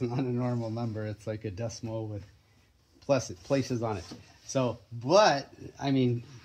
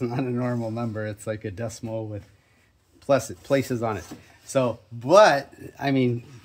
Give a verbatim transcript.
not a normal number. It's like a decimal with plus places on it. So, but, I mean,